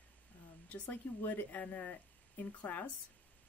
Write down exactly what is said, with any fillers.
um, just like you would in, a, in class.